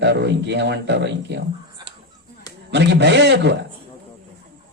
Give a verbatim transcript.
ఇంకేమంటారో ఇంకేం. మనకి భయం ఎక్కువ.